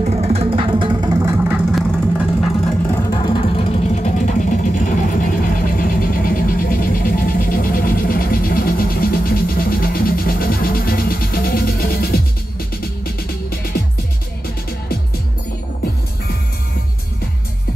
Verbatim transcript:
(no speech)